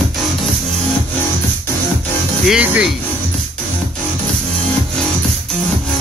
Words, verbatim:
Easy.